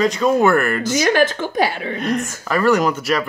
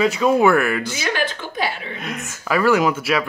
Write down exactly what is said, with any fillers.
Geometrical words. Geometrical patterns. I really want the Japanese